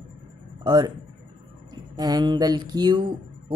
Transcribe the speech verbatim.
और angle Q